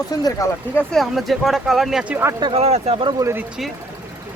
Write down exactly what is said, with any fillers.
পছন্দের কালার, ঠিক আছে? আমরা যে কটা কালার নিয়ে আসছি, আটটা কালার আছে, আবারও বলে দিচ্ছি।